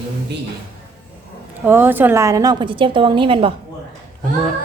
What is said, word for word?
มันดีโอ้ส่วนลายนะน้องเพิ่นสิเจ็บตัววังนี้แม่นบ่